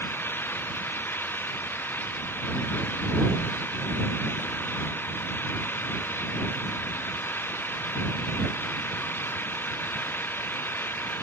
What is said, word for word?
(no speech)